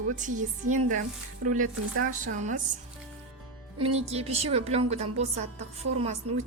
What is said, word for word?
Bu tiyis. Endi ruletimizni açamiz. Miniki pishivay plyonkadan bo'satdik. Formasini